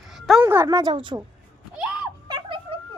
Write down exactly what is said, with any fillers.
તો હું ઘરમાં જાઉં છું.